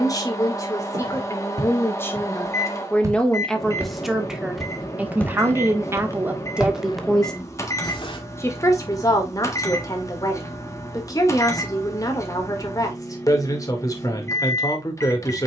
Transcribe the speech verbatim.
Then she went to a secret and lonely chamber, where no one ever disturbed her, and compounded an apple of deadly poison. She first resolved not to attend the wedding, but curiosity would not allow her to rest. The residence of his friend, and Tom prepared to